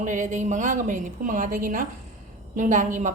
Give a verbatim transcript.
ꯂꯩꯔꯦ ꯑꯗꯒꯤ ꯃꯉꯥꯒ ꯃꯤꯅꯤꯠ ꯅꯤꯐꯨ ꯃꯉꯥꯗꯒꯤꯅ ꯅꯨꯡꯗꯥꯡꯒꯤ